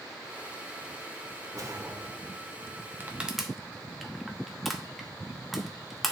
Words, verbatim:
(no speech)